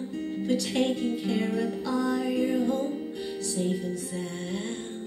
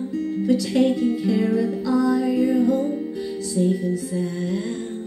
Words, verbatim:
for taking care of our home safe and sound.